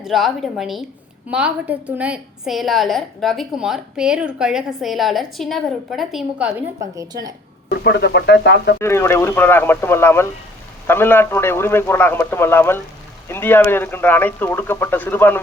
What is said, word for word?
திராவிடமணி, மாவட்ட துணை செயலாளர் ரவிக்குமார், பேரூர் கழக செயலாளர் சின்னவர் உட்பட திமுகவினர் பங்கேற்றனர். உட்படுத்தப்பட்ட தாழ்த்தப்பட்ட உறுப்பினராக மட்டுமல்லாமல், தமிழ்நாட்டினுடைய உரிமை குரலாக மட்டுமல்லாமல், இந்தியாவில் இருக்கின்ற அனைத்து ஒடுக்கப்பட்ட சிறுபான்மை